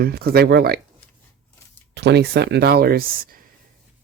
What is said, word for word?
because they were like twenty something dollars